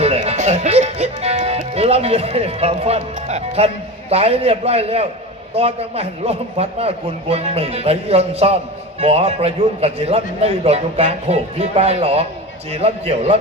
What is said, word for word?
เนี่ยเราเรียนความฟันคันตายเรียบร้อยแล้วตอนจังมันล้มพัดมากุนกุนหมิ่งไปย้อนซ่อนหมอประยุทธ์กับจีรันในดอกอยู่กลางโขกพี่ป้ายหลอกจีรันเกี่ยว